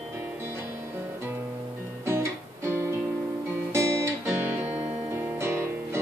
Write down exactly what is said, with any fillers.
(no speech)